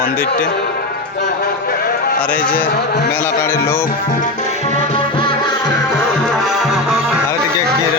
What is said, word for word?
মন্দিরটা আর এই যে মেলাটারে লোক আর এদিকে কি